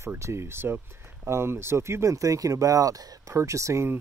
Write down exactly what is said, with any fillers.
for too. So, um, so if you've been thinking about purchasing